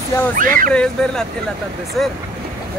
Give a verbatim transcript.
Siempre es ver la, el atardecer.